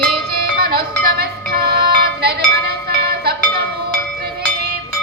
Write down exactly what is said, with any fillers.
मनोस्तमस्थाग्नर्मनसा सप्तमो